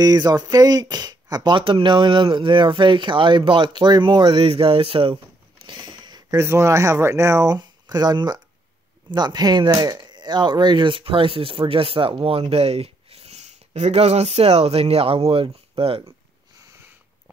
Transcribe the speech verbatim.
These are fake. I bought them knowing them they are fake. I bought three more of these guys, so here's one I have right now, because I'm not paying the outrageous prices for just that one bay. If it goes on sale, then yeah, I would, but